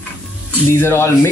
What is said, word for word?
These are all mixed.